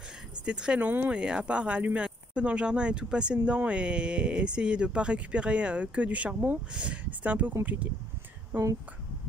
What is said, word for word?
C'était très long et à part allumer un feu dans le jardin et tout passer dedans et essayer de ne pas récupérer que du charbon, c'était un peu compliqué. Donc